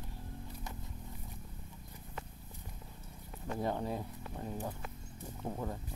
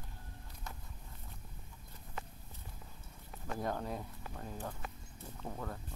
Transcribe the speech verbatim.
banyak nih meninggal di kuburan.